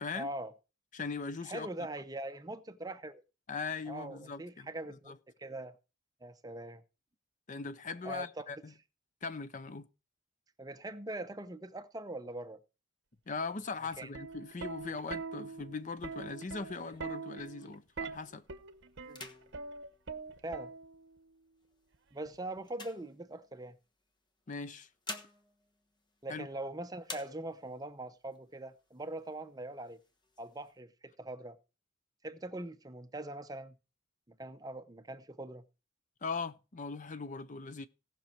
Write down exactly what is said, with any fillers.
فاهم؟ اه عشان يبقى جوسي حلو اكتر. ده، هي- هيمط بطريقه حلوه. ايوه اه بالظبط في كده، حاجه بتمط بالظبط. كده. يا سلام. انت بتحب آه بقى طب ال- بت... كمل كمل قول. بتحب تاكل في البيت اكتر ولا بره؟ يا بص على حسب يعني، في في في اوقات في البيت برضه بتبقى لذيذه، وفي اوقات بره بتبقى لذيذه برضه، على حسب. مكان فعلا. بس انا بفضل البيت اكتر يعني. ماشي. حلو. لكن لو مثلا في عزومه في رمضان مع اصحابه كده بره طبعا لا يعلى عليه. على البحر في حته خضراء. تحب تاكل في منتزه مثلا، مكان مكان فيه خضره. اه موضوع حلو برضه ولذيذ.